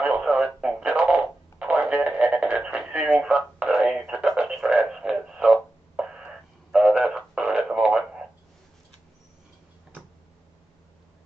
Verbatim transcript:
So it's still plugged in and it's receiving from the transmit. So uh, that's good at the moment.